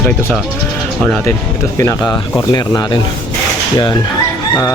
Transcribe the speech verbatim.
ito sa ano natin, ito sa pinaka corner natin yan.